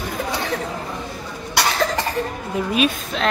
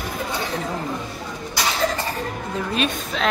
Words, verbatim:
the roof